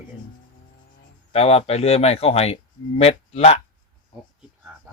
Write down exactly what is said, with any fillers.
แต่ว่าไปเรื่อยไม่เข้าให้เม็ดละหกสิบห้าบาท